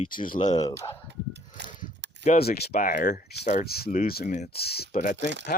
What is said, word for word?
Beaches love does expire, starts losing its, but I think